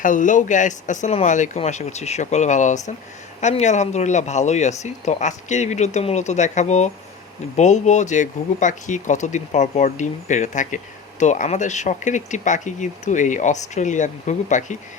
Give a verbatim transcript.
Hello guys, আসসালামু আলাইকুম। আশা করছি সকলে ভালো আছেন। আমি আলহামদুলিল্লাহ ভালোই আছি। তো আজকের এই ভিডিওতে মূলত দেখাবো বলবো যে ঘুঘু পাখি কতদিন পর পর ডিম পেড়ে থাকে। তো আমাদের শখের একটি পাখি কিন্তু এই অস্ট্রেলিয়ান ঘুঘু পাখি।